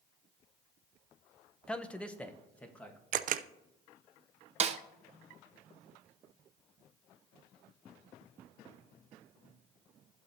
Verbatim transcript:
Tell this to this then, said Cloak.